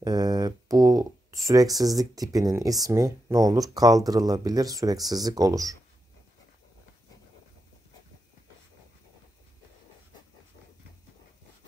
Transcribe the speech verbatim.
e, bu süreksizlik tipinin ismi ne olur? Kaldırılabilir süreksizlik olur.